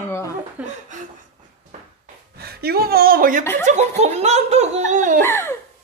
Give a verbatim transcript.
거야. 이거 봐, 막 예쁜 척 겁나 한다고.